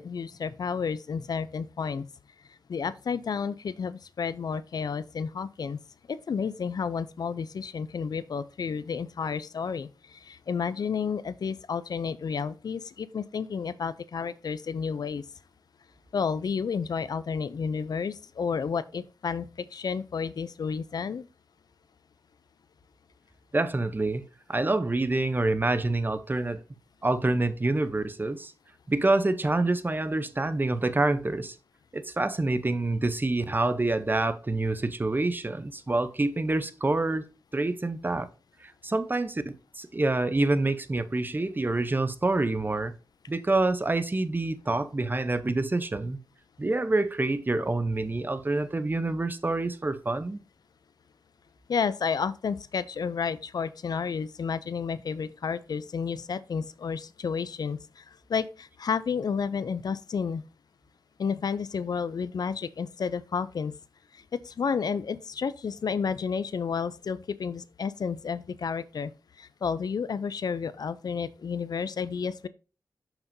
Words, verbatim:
use their powers in certain points. The Upside Down could have spread more chaos in Hawkins. It's amazing how one small decision can ripple through the entire story. Imagining these alternate realities get me thinking about the characters in new ways. Well, do you enjoy alternate universe or what if fan fiction for this reason? Definitely. I love reading or imagining alternate alternate universes because it challenges my understanding of the characters. It's fascinating to see how they adapt to new situations while keeping their core traits intact. Sometimes it uh, even makes me appreciate the original story more because I see the thought behind every decision. Do you ever create your own mini alternative universe stories for fun? Yes, I often sketch or write short scenarios, imagining my favorite characters in new settings or situations, like having Eleven and Dustin in a fantasy world with magic instead of Hawkins. It's fun and it stretches my imagination while still keeping the essence of the character. Well, do you ever share your alternate universe ideas with